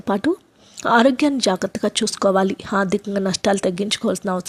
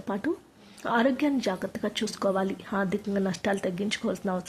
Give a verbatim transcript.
పాటు ఆరోగ్యాన్ని జాగ్రత్తగా చూసుకోవాలి. ఆర్థికంగా నష్టాలు తగ్గించుకోవాల్సిన అవసరం